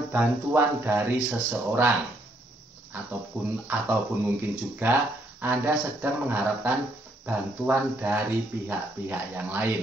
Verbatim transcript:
bantuan dari seseorang, ataupun ataupun mungkin juga Anda sedang mengharapkan bantuan dari pihak-pihak yang lain.